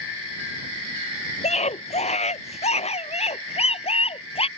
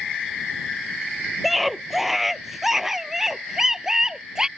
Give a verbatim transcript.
(no speech)